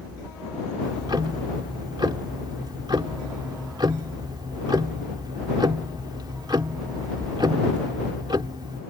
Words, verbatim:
(no speech)